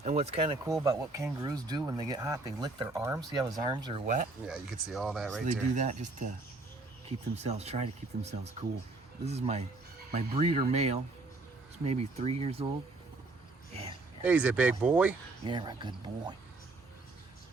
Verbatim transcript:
And what's kind of cool about what kangaroos do when they get hot, they lick their arms. See how his arms are wet? Yeah, you can see all that so right they there. They do that just to keep themselves, try to keep themselves cool. This is my, my breeder male. He's maybe three years old. Yeah. He's a big boy. Yeah, a good boy.